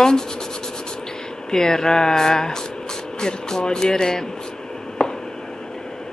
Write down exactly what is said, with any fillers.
per, per togliere